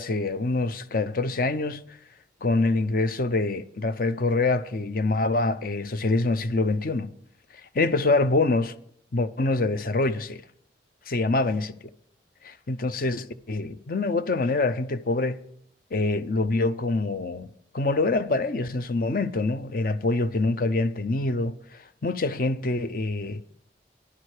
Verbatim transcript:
hace unos catorce años con el ingreso de Rafael Correa que llamaba eh, socialismo del siglo veintiuno. Él empezó a dar bonos, bonos de desarrollo, se, se llamaba en ese tiempo. Entonces, eh, de una u otra manera, la gente pobre eh, lo vio como, como lo era para ellos en su momento, ¿no? El apoyo que nunca habían tenido. Mucha gente eh,